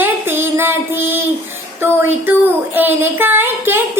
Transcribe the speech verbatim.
કહેતી નથી, તોય તું એને કાંઈ કહેતી